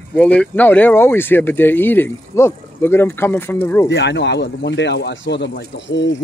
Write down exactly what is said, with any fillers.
Well, they, no, they're always here, but they're eating. Look, look at them coming from the roof. Yeah, I know. I, one day I, I saw them like the whole roof.